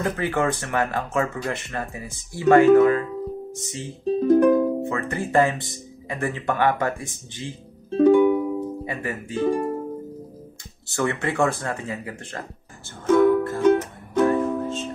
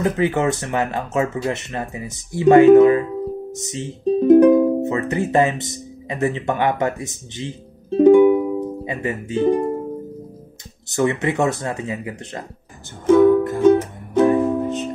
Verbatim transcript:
The pre-chorus naman, ang chord progression natin is E minor, C, for three times, and then yung pang-apat is G, and then D. So, yung pre-chorus natin yan, ganito siya. So, how come